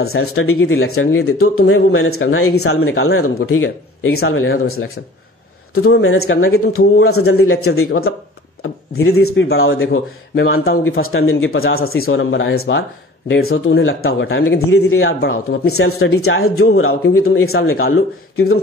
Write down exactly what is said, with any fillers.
Self study की थी, lecture नहीं लिए थे, तो तुम्हें वो मैनेज करना है, एक ही साल में निकालना है तुमको, ठीक है, एक ही साल में लेना है तुम्हें सिलेक्शन। तो तुम्हें मैनेज करना है कि तुम थोड़ा सा जल्दी लेक्चर दी, मतलब अब धीरे धीरे स्पीड बढ़ाओ। देखो मैं मानता हूं कि फर्स्ट टाइम जिनके पचास अस्सी सौ नंबर आए इस बार डेढ़ सौ, तो उन्हें लगता होगा टाइम, लेकिन धीरे धीरे यार बढ़ाओ तुम अपनी सेल्फ स्टडी, चाहे जो हो रहा हो, क्योंकि तुम एक साल निकाल लो, क्योंकि तुम